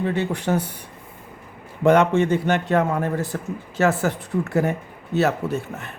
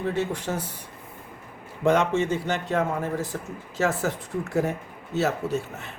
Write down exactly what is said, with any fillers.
Unity questions बस आपको ये देखना है क्या माने बेटे, क्या सब्स्टिट्यूट करें ये आपको देखना है।